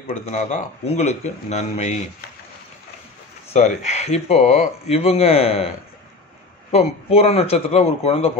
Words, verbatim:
படுத்தினாதான் உங்களுக்கு நன்மை. சரி, இப்போ இவங்க இப்போ பூர நட்சத்திரத்தில் ஒரு குழந்தை